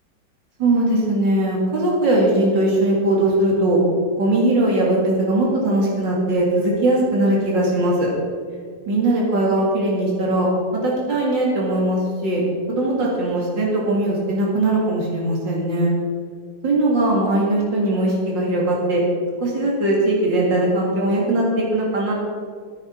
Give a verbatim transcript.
そうですね。家族や友人と一緒に行動すると、ゴミ拾いや分別がもっと楽しくなって続きやすくなる気がします。みんなで海岸をきれいにしたら、また来たいねって思いますし、子供たちも自然とゴミを捨てなくなるかもしれませんね。そういうのが周りの人にも意識が広がって、少しずつ地域全体の環境も良くなっていくのかな